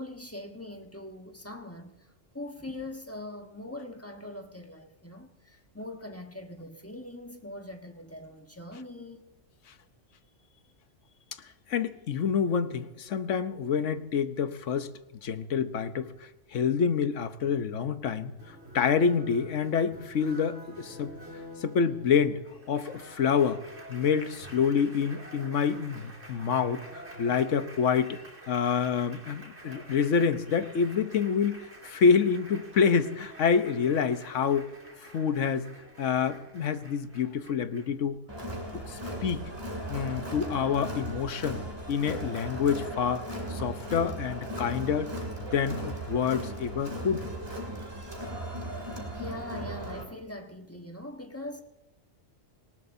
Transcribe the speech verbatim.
Really shape me into someone who feels uh, more in control of their life, you know, more connected with their feelings, more gentle with their own journey. And you know one thing, sometimes when I take the first gentle bite of healthy meal after a long time, tiring day, and I feel the sup- supple blend of flour melt slowly in, in my m- mouth like a quiet uh, resonance that everything will fail into place. I realize how food has uh, has this beautiful ability to to speak mm, to our emotion in a language far softer and kinder than words ever could. Yeah, yeah, I feel that deeply, you know, because